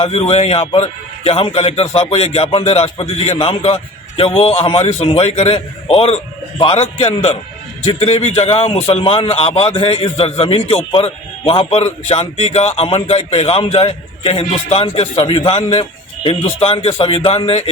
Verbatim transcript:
हाजिर हुए हैं यहाँ पर कि हम कलेक्टर साहब को ये ज्ञापन दें राष्ट्रपति जी के नाम का कि वो हमारी सुनवाई करें और भारत के अंदर जितने भी जगह मुसलमान आबाद हैं इस ज़मीन के ऊपर वहाँ पर शांति का, अमन का एक पैगाम जाए कि हिंदुस्तान के संविधान ने हिंदुस्तान के संविधान ने